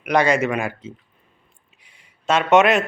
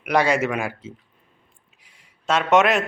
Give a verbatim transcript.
লাগাই দেবেন আর কি। তারপরে